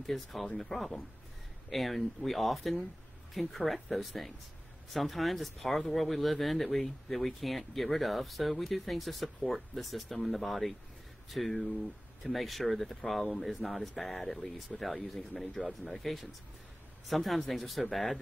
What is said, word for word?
is causing the problem. And we often can correct those things. Sometimes it's part of the world we live in that we that we can't get rid of, so we do things to support the system and the body to to make sure that the problem is not as bad, at least, without using as many drugs and medications. Sometimes things are so bad